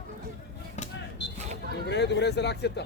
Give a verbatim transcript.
Добре, добре, Зарак сета.